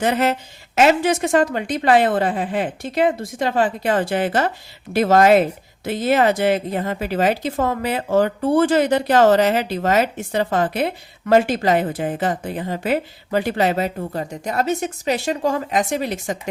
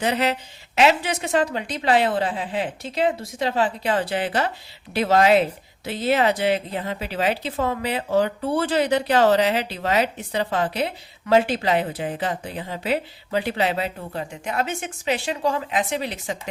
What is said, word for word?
इधर है, एफ जो इसके साथ मल्टीप्लाई हो रहा है, ठीक है, दूसरी तरफ आके क्या हो जाएगा, डिवाइड, तो ये आ जाएगा यहाँ पे डिवाइड की फॉर्म में, और टू जो इधर क्या हो रहा है, डिवाइड, इस तरफ आके मल्टीप्लाई हो जाएगा, तो यहाँ पे मल्टीप्लाई बाय टू कर देते हैं। अब इस एक्सप्रेशन को हम ऐसे भी लिख सकते हैं